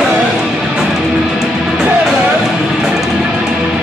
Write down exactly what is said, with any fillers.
(no speech)